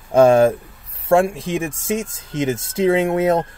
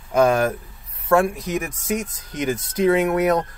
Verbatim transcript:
Uh, front heated seats, heated steering wheel,